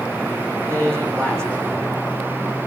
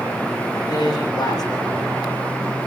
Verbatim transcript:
It is the last thing.